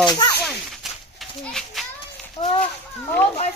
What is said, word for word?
That one. Oh, oh my